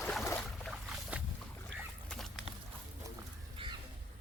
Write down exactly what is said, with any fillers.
(no speech)